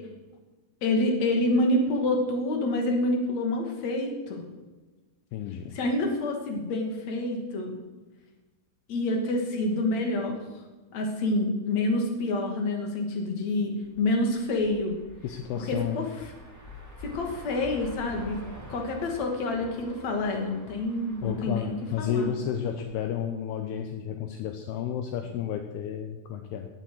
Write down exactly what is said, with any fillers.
Ele ele manipulou tudo, mas ele manipulou mal feito. Entendi. Se ainda fosse bem feito, ia ter sido melhor. Assim, menos pior, né? No sentido de menos feio. Que Porque situação, ficou, né? ficou feio, sabe? Qualquer pessoa que olha aquilo fala, é, não tem, não Oh, tem nem o claro. que Mas e falar. vocês já tiveram uma audiência de reconciliação ou você acha que não vai ter? Como é que é?